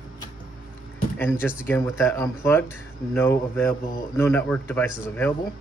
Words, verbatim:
And just again with that unplugged, no available, no network devices available.